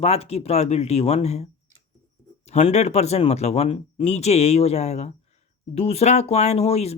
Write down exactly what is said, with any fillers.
बात की probability one है, हंड्रेड परसेंट मतलब वन, नीचे यही हो जाएगा। दूसरा कॉइन हो इस